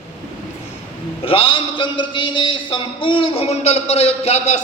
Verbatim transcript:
रामचंद्र जी ने संपूर्ण भूमंडल पर अयोध्या का